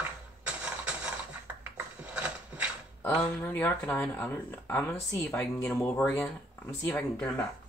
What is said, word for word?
Um, Randy Arcanine, I don't know. I'm gonna see if I can get him over again. I'm gonna see if I can get him back.